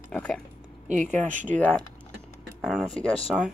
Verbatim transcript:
Okay. You can actually do that. I don't know if you guys saw it.